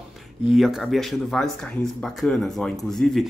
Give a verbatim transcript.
E eu acabei achando vários carrinhos bacanas, ó, inclusive